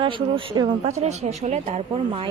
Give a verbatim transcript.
শুরু পাঁচটা শেষ হলে তারপর মা